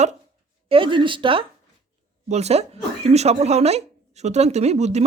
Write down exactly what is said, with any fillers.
এই জিনিসটা বলছে তুমি সফল হও নাই, সুতরাং তুমি বুদ্ধিমান।